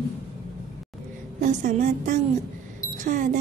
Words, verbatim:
เราสามารถตั้งค่าได้